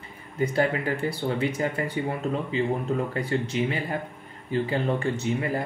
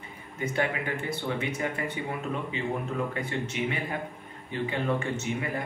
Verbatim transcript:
this type interface. So which app you want to lock? You want to lock as your Gmail app. You can lock your Gmail app.